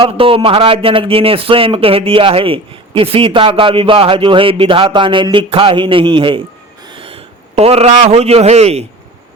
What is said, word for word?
अब तो महाराज जनक जी ने स्वयं कह दिया है कि सीता का विवाह जो है विधाता ने लिखा ही नहीं है। और राहु जो है